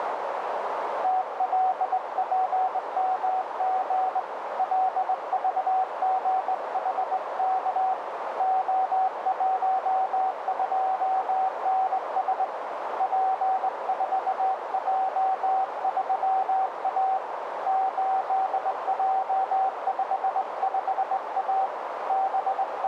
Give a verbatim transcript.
(no speech)